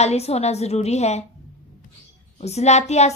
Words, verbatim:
खालिस होना ज़रूरी है। उज़लाती